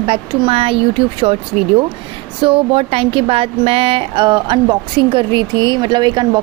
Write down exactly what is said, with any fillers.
Back to my YouTube shorts video. सो बहुत time के बाद मैं अनबॉक्सिंग uh, कर रही थी, मतलब एक अनबॉक्सिंग